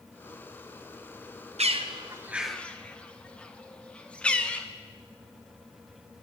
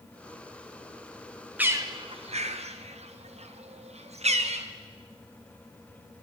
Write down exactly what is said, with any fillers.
(no speech)